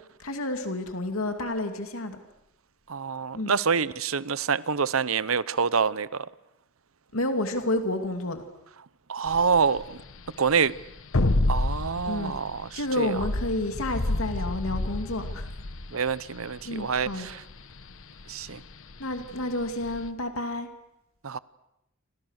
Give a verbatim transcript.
它是属于同一个大类之下的。哦，那所以你是那三工作三年没有抽到那个？没有，我是回国工作的。哦，国内，哦，这个我们可以下一次再聊聊工作。没问题，没问题，我还行。那那就先拜拜。那好。